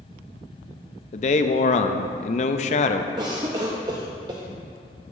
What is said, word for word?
The day wore on, and no shadow